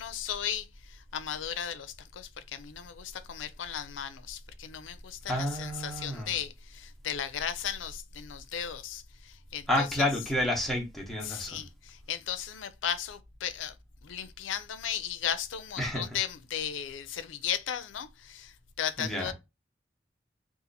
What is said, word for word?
no soy amadora de los tacos porque a mí no me gusta comer con las manos, porque no me gusta ah. la sensación de, de la grasa en los, en los dedos. Entonces, ah, claro, queda el aceite, tienes razón. Sí, entonces me paso pe- limpiándome y gasto un montón de, de servilletas, ¿no? Tratando yeah.